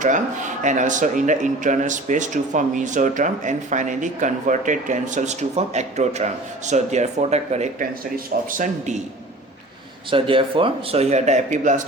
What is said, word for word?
and also in the internal space to form mesoderm, and finally converted themselves to form ectoderm. So therefore the correct answer is option D. So therefore, so here the epiblast